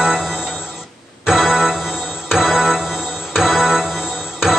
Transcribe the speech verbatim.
(no speech)